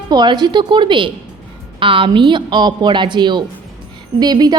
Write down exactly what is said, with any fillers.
পরাজিত করবে? আমি অপরাজেয়। দেবী